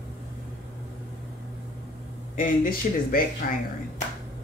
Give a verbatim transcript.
And this shit is backfiring.